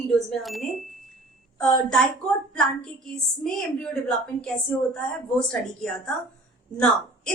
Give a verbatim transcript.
Videos में हमने dicot plant के केस में एम्ब्रियो डेवलपमेंट कैसे होता है वो स्टडी किया था। नाउ